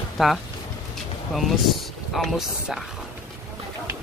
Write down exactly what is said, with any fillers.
tá? Vamos almoçar.